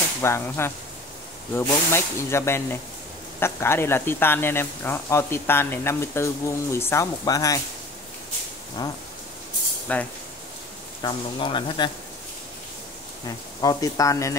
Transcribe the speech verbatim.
thép vàng ha. G bốn Max in Japan này. Tất cả đây là titan nha anh em. Đó, all titan này năm mươi tư vuông mười sáu một ba hai. Đó. Đây. Trồng đồ ngon lành hết ra. Này, all titan này.